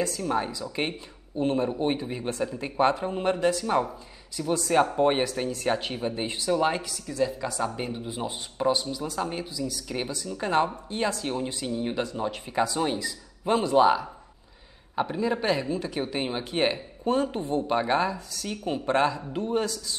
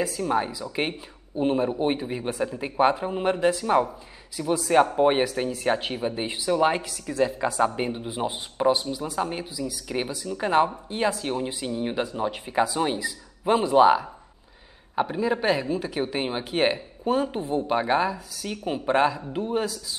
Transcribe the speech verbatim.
decimais, ok? O número oito vírgula setenta e quatro é um número decimal. Se você apoia esta iniciativa, deixe o seu like. Se quiser ficar sabendo dos nossos próximos lançamentos, inscreva-se no canal e acione o sininho das notificações. Vamos lá! A primeira pergunta que eu tenho aqui é: quanto vou pagar se comprar duas